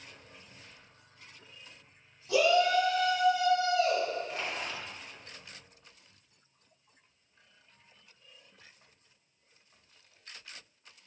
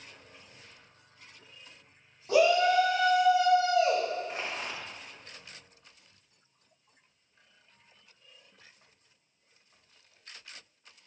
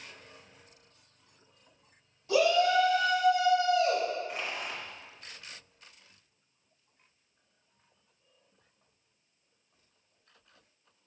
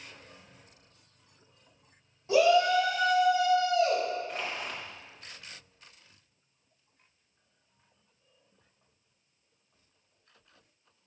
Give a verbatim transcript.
(no speech)